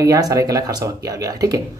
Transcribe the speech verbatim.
या सारा एक अलग हर समझ किया गया है। ठीक है।